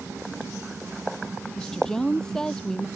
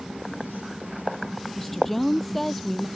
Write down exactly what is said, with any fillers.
Mister Jones says we